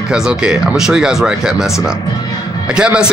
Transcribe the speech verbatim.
Because, okay, I'm gonna show you guys where I kept messing up. I kept messing